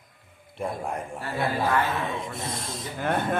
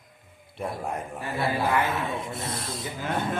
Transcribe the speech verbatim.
dan lain-lain.